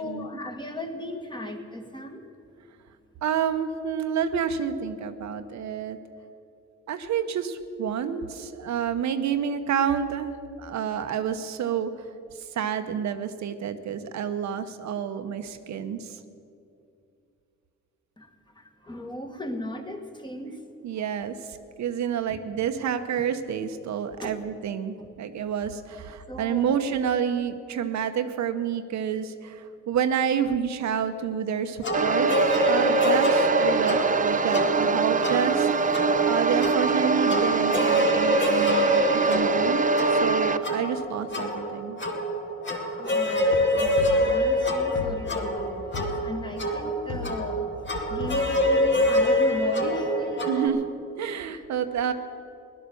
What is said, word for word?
So, have you ever been hiked, Sam? Um, hmm, let me actually think about it. Actually, just once, uh, my gaming account, uh, I was so sad and devastated because I lost all my skins. No, not as kings. Yes, because you know, like these hackers, they stole everything. Like it was an So, emotionally traumatic for me because when I reach out to their support uh, desk or like the, the help desk, uh, they unfortunately didn't have anything we can do. So I just lost everything. oh my, so I'm so sorry to hear about this. And I think uh, gaming is really part of your body. Well, uh,